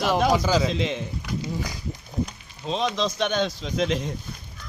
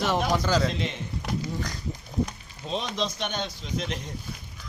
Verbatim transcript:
பண்றாரு. ஓ தோஸ்தாரே ஸ்பெஷல்.